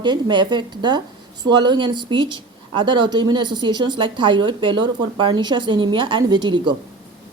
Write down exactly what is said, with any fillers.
may affect the swallowing and speech. Other autoimmune associations like thyroid, pallor for pernicious anemia, and vitiligo.